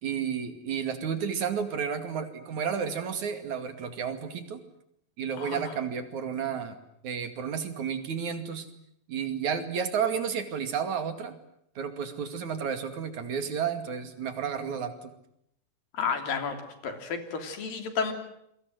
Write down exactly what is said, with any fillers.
Y, y la estuve utilizando, pero era como, como era la versión, no sé, la overclockeaba un poquito. Y luego ya la cambié por una, eh, por una cinco mil quinientos. Y ya, ya estaba viendo si actualizaba a otra. Pero pues justo se me atravesó que me cambié de ciudad. Entonces mejor agarré la laptop. Ah, ya, no, pues perfecto. Sí, yo también.